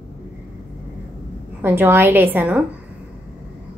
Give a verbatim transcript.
కొంచెం ఆయిల్ వేసాను.